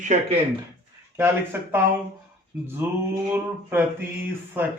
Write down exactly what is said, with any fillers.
Second, क्या लिख सकता हूं, जूल प्रति सेकेंड।